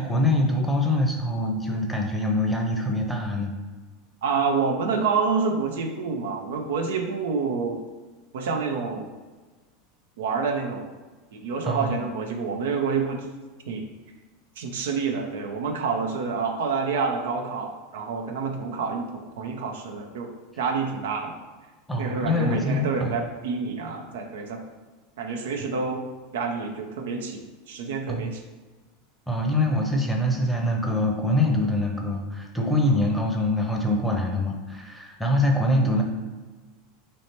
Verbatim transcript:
国内读高中的时候，就感觉有没有压力特别大呢？啊，我们的高中是国际部嘛，我们国际部不像那种玩儿的那种游手好闲的国际部，我们这个国际部挺挺吃力的。对，我们考的是啊澳大利亚的高考，然后跟他们同考一同统一考试的，就压力挺大的。那个哦，时候感觉因为我现每天都有人在嗯逼你啊，在对在，感觉随时都压力就特别紧，时间特别紧。呃，因为我之前呢是在那个国内读的那个读过一年高中，然后就过来了嘛，然后在国内读了